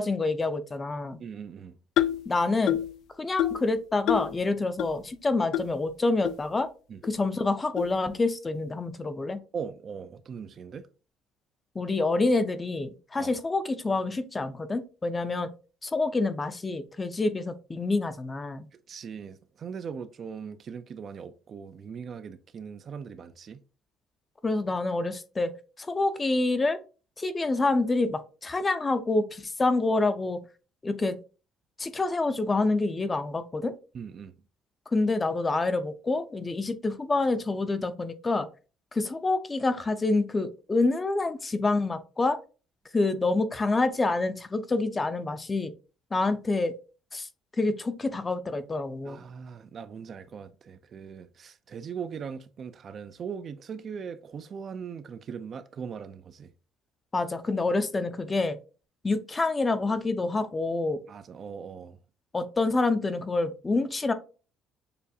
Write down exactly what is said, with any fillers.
진 거 얘기하고 있잖아. 음, 음. 나는 그냥 그랬다가 예를 들어서 십 점 만점에 오 점이었다가 음. 그 점수가 확 올라간 케이스도 있는데 한번 들어볼래? 어, 어, 어떤 음식인데? 우리 어린애들이 사실 어, 소고기 좋아하기 쉽지 않거든? 왜냐면 소고기는 맛이 돼지에 비해서 밍밍하잖아. 그치. 상대적으로 좀 기름기도 많이 없고 밍밍하게 느끼는 사람들이 많지. 그래서 나는 어렸을 때 소고기를 티비에서 사람들이 막 찬양하고 비싼 거라고 이렇게 치켜 세워주고 하는 게 이해가 안 갔거든? 음, 음. 근데 나도 나이를 먹고 이제 이십 대 후반에 접어들다 보니까 그 소고기가 가진 그 은은한 지방 맛과 그 너무 강하지 않은 자극적이지 않은 맛이 나한테 되게 좋게 다가올 때가 있더라고. 아, 나 뭔지 알 것 같아. 그 돼지고기랑 조금 다른 소고기 특유의 고소한 그런 기름 맛? 그거 말하는 거지. 맞아. 근데 어렸을 때는 그게 육향이라고 하기도 하고 맞아. 어, 어. 어떤 사람들은 그걸 웅치라고